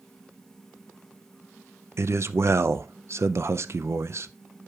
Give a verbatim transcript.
"It is well," said the husky voice.